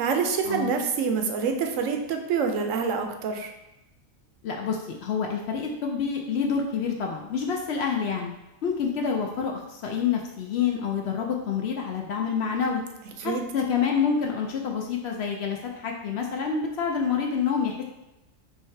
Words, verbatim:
هل الشفاء النفسي مسؤولية الفريق الطبي ولا الأهل أكتر؟ لأ بُصّي، هو الفريق الطبي ليه دور كبير طبعًا، مش بس الأهل يعني، ممكن كده يوفّروا أخصائيين نفسيين أو يدرّبوا التمريض على الدعم المعنوي، أكيد. حتى كمان ممكن أنشطة بسيطة زي جلسات حَكي مثلًا بتساعد المريض إنهم يحسّوا